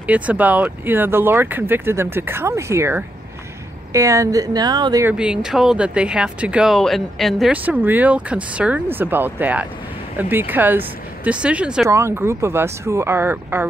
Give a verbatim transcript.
It's about, you know, the Lord convicted them to come here, and now they are being told that they have to go, and, and there's some real concerns about that, because decisions are a strong group of us who are, are